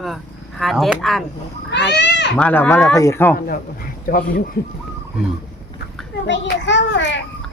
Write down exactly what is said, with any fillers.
หาเจ็ดอันมาแล้วมาแล้วพระเอกเข้าจอบอยู่ไปกินข้าวมา